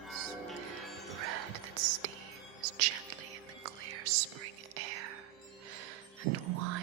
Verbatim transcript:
red that steams gently in the clear spring air, and wine